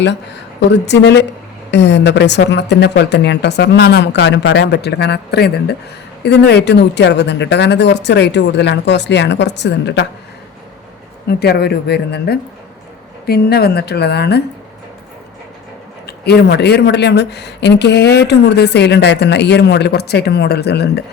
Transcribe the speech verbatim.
അല്ല ഒറിജിനൽ എന്താ പറയുക സ്വർണ്ണത്തിൻ്റെ പോലെ തന്നെയാണ് കേട്ടോ. സ്വർണ്ണമാണെന്ന് നമുക്ക് ആരും പറയാൻ പറ്റില്ല, കാരണം അത്രയും ഇതുണ്ട്. ഇതിൻ്റെ റേറ്റ് നൂറ്റി അറുപത് ഉണ്ട് കേട്ടോ, കാരണം അത് കുറച്ച് റേറ്റ് കൂടുതലാണ്, കോസ്റ്റ്ലിയാണ്, കുറച്ച് ഇതുണ്ട് കേട്ടോ. നൂറ്റി അറുപത് രൂപ വരുന്നുണ്ട്. പിന്നെ വന്നിട്ടുള്ളതാണ് ഈ ഒരു മോഡൽ. ഈ ഒരു മോഡൽ നമ്മൾ എനിക്ക് ഏറ്റവും കൂടുതൽ സെയിൽ ഉണ്ടായിരുന്ന ഈ ഒരു മോഡൽ കുറച്ചായിട്ട് മോഡലുകളുണ്ട്.